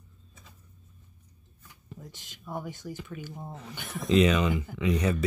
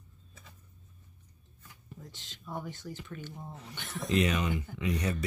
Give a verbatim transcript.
which obviously is pretty long. Yeah, and, and you have